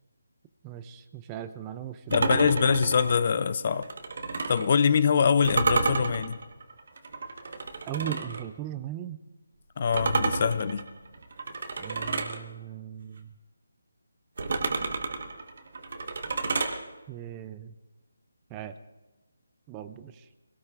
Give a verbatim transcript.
مش مش عارف المعلومة، مش في طب دماغي. بلاش بلاش السؤال ده صعب. طب قول لي مين هو أول إمبراطور روماني؟ أول إمبراطور روماني. اه دي سهلة دي. آه، إيه، مش عارف برضه، مش